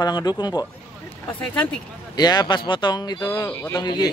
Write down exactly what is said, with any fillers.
Malah ngedukung, Po. Pas saya cantik. Ya, pas potong itu, potong gigi.